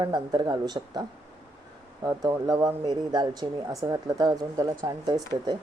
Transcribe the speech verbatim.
नंतर घालू शकता. तो लवंग, मिरी, दालचिनी असं घातलं तर अजून त्याला छान टेस्ट येते.